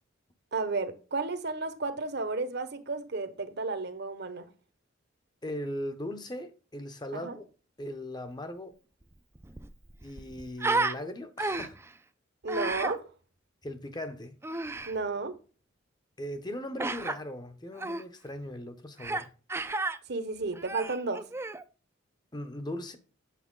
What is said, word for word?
A ver, ¿cuáles son los cuatro sabores básicos que detecta la lengua humana? El dulce, el Ajá. salado, el amargo y el agrio, No, el picante. no. Eh, tiene un nombre muy raro, tiene un nombre muy extraño el otro sabor. Sí, sí, sí, te faltan dos. Mm, Dulce,